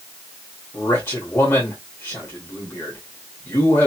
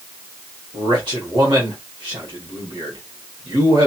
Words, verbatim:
"Wretched woman," shouted Bluebeard, "you have